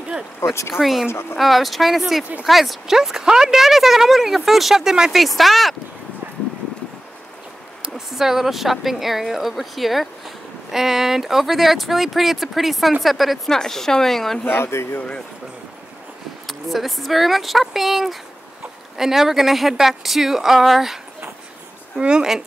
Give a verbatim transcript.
Good. Oh, it's, it's cream. Chocolate. Oh, I was trying to no, see if... Guys, just calm down a second. I want to get your food shoved in my face. Stop! This is our little shopping area over here. And over there, it's really pretty. It's a pretty sunset, but it's not showing on here. So this is where we went shopping. And now we're going to head back to our room and